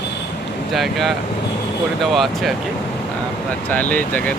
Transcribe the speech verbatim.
জায়গা করে দেওয়া আছে আর কি, আপনারা চাইলে এই জায়গায়